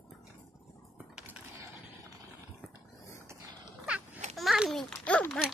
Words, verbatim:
Mommy, oh my.